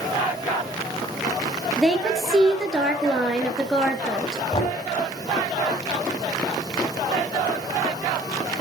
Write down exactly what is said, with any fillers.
They could see the dark line of the guard boat.